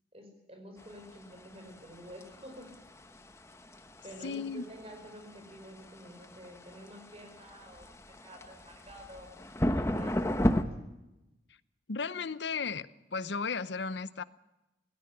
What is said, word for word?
es, el músculo es suficientemente grueso, pero no es que Sí, tengas un objetivo así como, no sé, tener más pierna o dejar más marcado o algo así. realmente, pues yo voy a ser honesta.